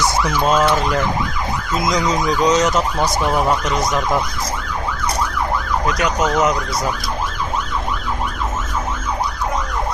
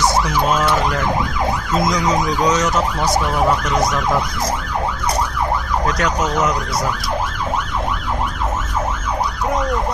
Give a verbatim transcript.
баары эле күндөн күнгө көбөйүп атат, маскалап акыр кыздар так. Этият болгула кыргыздар.